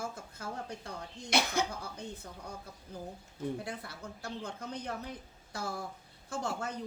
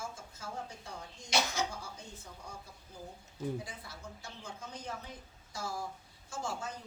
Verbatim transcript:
เอากับเขาอะไปต่อที่สพอไอ้สพอกับหนูไปทั้งสามคนตำรวจเขาไม่ยอมให้ต่อเขาบอกว่าอยู่